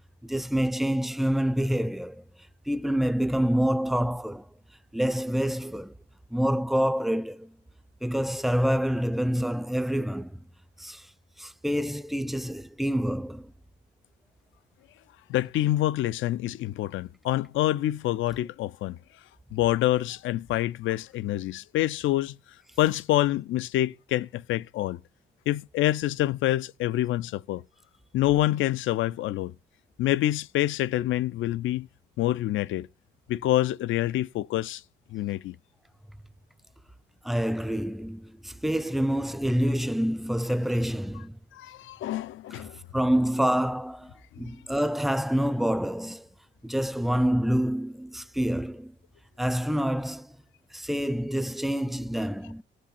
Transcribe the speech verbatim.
This may change human behavior. People may become more thoughtful, less wasteful, more cooperative, because survival depends on everyone. S- Space teaches teamwork. The teamwork lesson is important. On Earth, we forgot it often. Borders and fight waste energy. Space shows one small mistake can affect all. If air system fails, everyone suffer. No one can survive alone. Maybe space settlement will be more united because reality focus unity. I agree. Space removes illusion for separation. From far, Earth has no borders, just one blue sphere. Astronauts say this changed them.